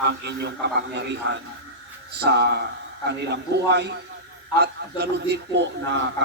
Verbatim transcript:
ang inyong kapangyarihan sa kanilang buhay at ganoon din po na